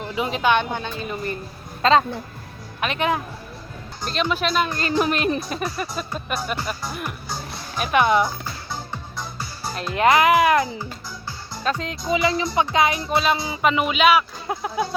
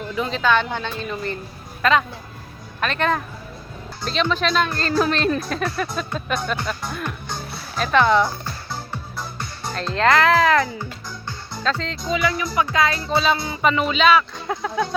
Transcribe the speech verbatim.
Doon kita anuhan ng inumin. Tara, halika na. Bigyan mo siya ng inumin. Ito. Ayan. Kasi kulang yung pagkain, kulang panulak.